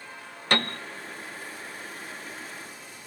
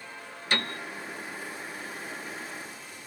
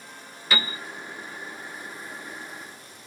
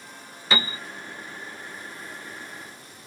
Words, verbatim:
(no speech)